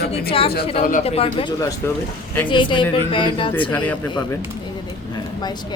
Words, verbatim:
যদি চান সেটাও নিতে পারবেন। চলে আসতে হবে, এই টাইপের ব্যান্ড আছে এখানে আপনি পাবেন। এই যে দেখুন বাইশ